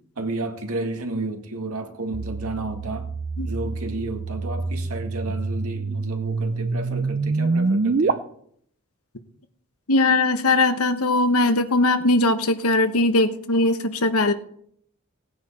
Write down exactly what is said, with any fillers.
अभी आपकी ग्रेजुएशन हुई होती और आपको मतलब जाना होता, जॉब के लिए होता, तो आप किस साइड ज़्यादा जल्दी मतलब वो करते, प्रेफर करते, क्या प्रेफर करते आप? यार ऐसा रहता तो मैं देखो मैं अपनी जॉब सिक्योरिटी देखती सबसे पहले।